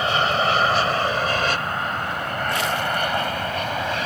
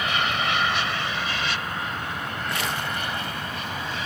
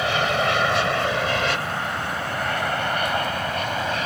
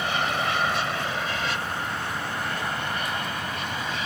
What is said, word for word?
(no speech)